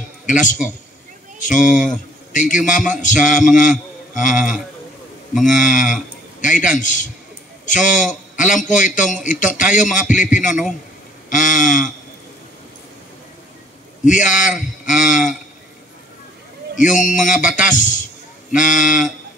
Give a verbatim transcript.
Glasgow. So, thank you mama sa mga uh, mga guidance. So, alam ko itong ito tayo mga Pilipino, no? Uh, we are uh, yung mga batas na